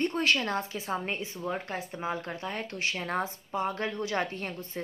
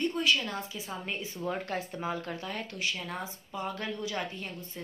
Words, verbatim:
भी कोई शहनाज के सामने इस वर्ड का इस्तेमाल करता है तो शहनाज पागल हो जाती हैं गुस्से